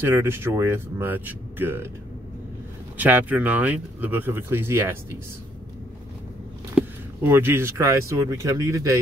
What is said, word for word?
Sinner destroyeth much good. Chapter nine, the book of Ecclesiastes. Lord Jesus Christ, Lord, we come to you today